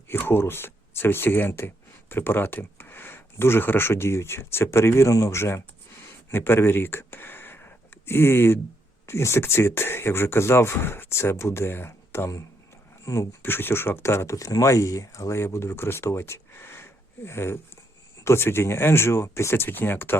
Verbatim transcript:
і хорус. Це відсігенти, препарати. Дуже хорошо діють. Це перевірено вже не перший рік. І інсектицид, як вже казав, це буде там, ну, пишуть, що Актара тут немає її, але я буду використовувати до цвітіння Енджіо, після цвітіння Актара.